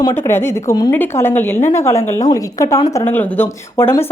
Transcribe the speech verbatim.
மட்டும் கிடையாது, இதுக்கு முன்னாடி காலங்கள் என்னென்ன காலங்கள்லாம் உங்களுக்கு இக்கட்டான தருணங்கள் வந்ததோ, உடம்பு